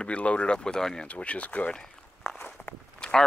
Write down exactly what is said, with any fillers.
to be loaded up with onions, which is good.